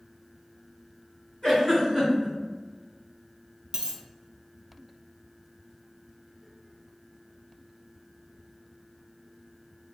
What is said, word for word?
(no speech)